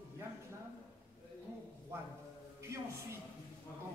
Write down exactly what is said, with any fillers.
Bien plein pour Juan. Puis ensuite,